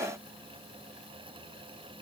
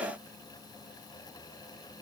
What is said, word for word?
(no speech)